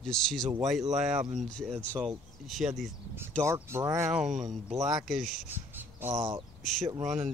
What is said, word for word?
Just she's a white lab, and, and so she had these dark brown and blackish uh, shit running